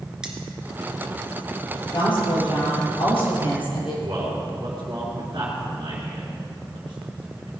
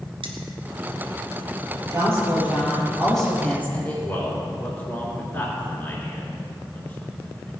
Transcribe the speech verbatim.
Gospel Dawn also has a big... Well, what's wrong with that idea?